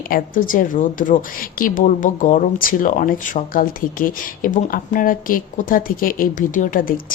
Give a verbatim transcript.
এত যে রৌদ্র কি বলবো, গরম ছিল অনেক সকাল থেকে। এবং আপনারা কে কোথা থেকে এই ভিডিওটা দেখছেন